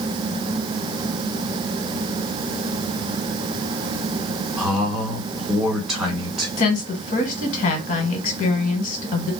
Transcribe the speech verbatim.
Ah, poor Tiny Tim. Since the first attack I experienced of the